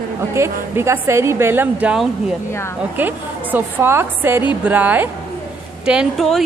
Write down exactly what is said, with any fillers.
Okay, because cerebellum down here. Yeah. Okay, so fox cerebri, tentorium.